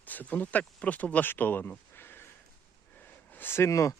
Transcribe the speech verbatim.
Це воно так просто влаштовано. Сильно